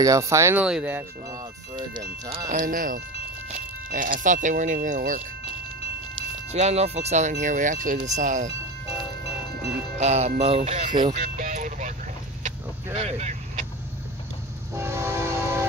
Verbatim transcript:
we go. Finally, they actually work. Friggin' time. I know. I, I thought they weren't even gonna work. So we got a Norfolk Southern here. We actually just saw a uh, mow crew. Okay.